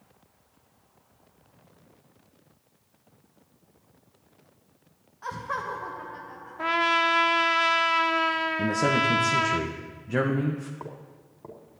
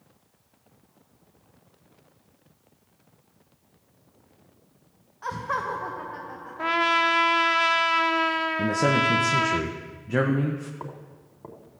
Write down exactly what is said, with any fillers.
In the seventeenth century, Germany